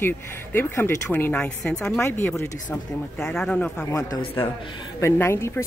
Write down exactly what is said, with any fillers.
cute. They would come to twenty-nine cents. I might be able to do something with that. I don't know if I want those though, but ninety percent